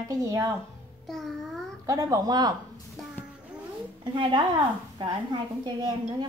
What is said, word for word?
cái gì không? Có. Có đói bụng không? Đói. Anh Hai đói không? Rồi anh Hai cũng chơi game nữa nha.